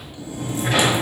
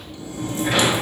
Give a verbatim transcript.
(no speech)